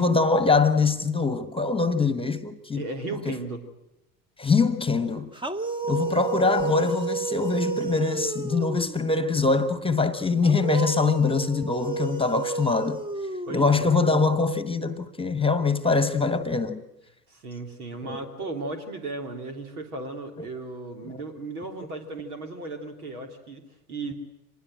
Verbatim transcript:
vou dar uma olhada nesse de novo. Qual é o nome dele mesmo? Que, É Rio porque Kendo. Rio Kendo. Eu vou procurar agora, eu vou ver se eu vejo primeiro esse, de novo esse primeiro episódio, porque vai que me remete a essa lembrança de novo que eu não estava acostumado. Eu Pois acho que eu vou é. dar uma conferida, porque realmente parece que vale a pena. Sim, sim, é uma, pô, uma ótima ideia, mano. E a gente foi falando, eu me deu, me deu uma vontade também de dar mais uma olhada no Chaotic e, e